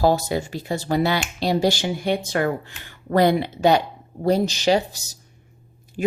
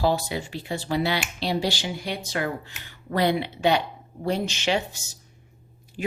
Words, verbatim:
impulsive, because when that ambition hits or when that wind shifts,